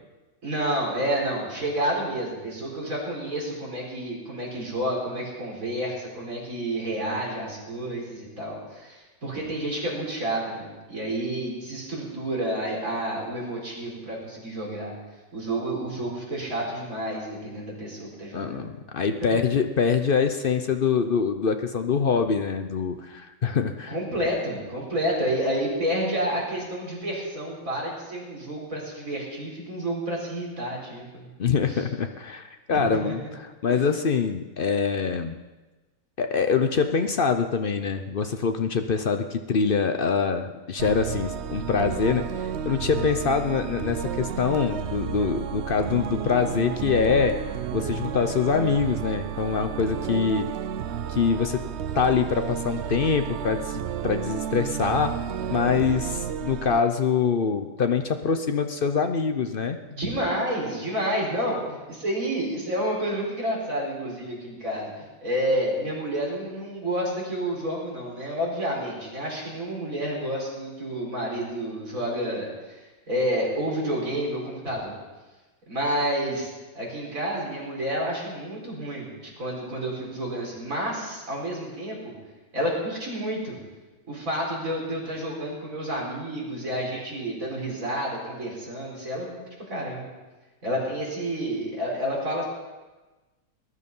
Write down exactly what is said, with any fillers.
Não, é, não, chegado mesmo, pessoa que eu já conheço como é que, como é que joga, como é que conversa, como é que reage às coisas e tal. Porque tem gente que é muito chata, velho. E aí desestrutura a, a- o emotivo pra conseguir jogar. O jogo, o jogo fica chato demais, dependendo da pessoa que tá Ah, jogando. não. Aí perde, perde a essência do, do- da questão do hobby, né? Do... Completo, completo. Aí, aí perde a, a questão de diversão. Para de ser um jogo pra se divertir e fica um jogo pra se irritar, tipo. Cara, mas assim, é, é, eu não tinha pensado também, né? Você falou que não tinha pensado que trilha ela gera assim um prazer, né? Eu não tinha pensado ne- ne- nessa questão do, do, do caso do, do prazer que é você juntar seus amigos, né? Então é uma coisa que, que você tá ali para passar um tempo, para para desestressar, mas no caso também te aproxima dos seus amigos, né? Demais, demais. Não, isso aí, isso é uma coisa muito engraçada, inclusive, aqui em casa. É, minha mulher não, não gosta que eu jogo, não, né? Obviamente, né? Acho que nenhuma mulher gosta do que o marido joga, é, ou videogame ou computador. Mas aqui em casa, minha mulher, ela acha muito ruim de quando, quando eu fico jogando assim. Mas, ao mesmo tempo, ela curte muito o fato de eu, de eu estar jogando com meus amigos e a gente dando risada, conversando. Isso ela curte pra caramba. Ela tem esse. Ela, ela fala.